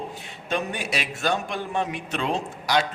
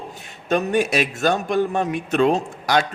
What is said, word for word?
તમને એક્ઝામ્પલમાં મિત્રો આટલું